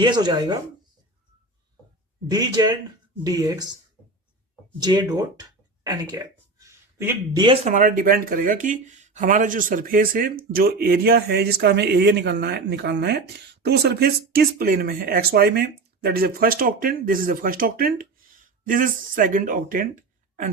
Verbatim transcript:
ये हो जाएगा D Z D x J dot N cap. तो ये डीएस हमारा डिपेंड करेगा कि हमारा जो सरफेस है, जो एरिया है जिसका हमें एरिया निकालना है निकालना है तो वो सरफेस किस प्लेन में है, एक्स वाई में, that is a first octant, this is a first octant, this is second octant